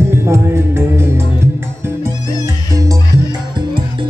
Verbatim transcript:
my name.